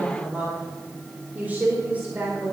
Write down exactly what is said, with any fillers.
You shouldn't use tobacco